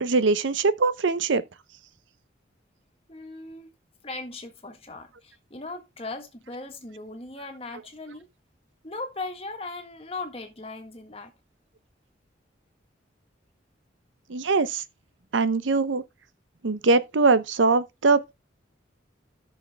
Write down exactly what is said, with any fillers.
Relationship or friendship? Hmm, friendship for sure. You know, trust builds slowly and naturally. No pressure and no deadlines in that. Yes, and you get to absorb the